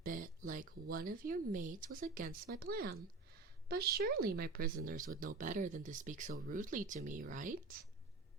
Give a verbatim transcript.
bit like one of your mates was against my plan. But surely my prisoners would know better than to speak so rudely to me, right?